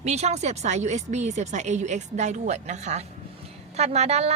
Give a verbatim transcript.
มีช่องเสียบสาย ยู เอส บี เสียบสาย เอ ยู เอ็กซ์ ได้ด้วยนะคะถัดมาด้านล่าง